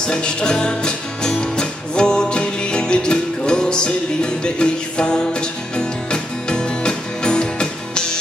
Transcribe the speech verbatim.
Strand, wo die Liebe, die große Liebe ich fand.